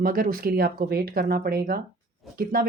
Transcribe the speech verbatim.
मगर उसके लिए आपको वेट करना पड़ेगा। कितना